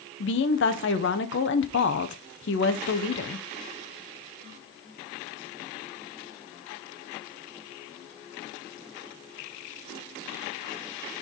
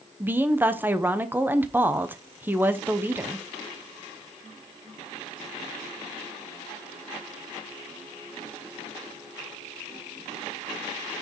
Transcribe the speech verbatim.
Being thus ironical and bald, he was the leader.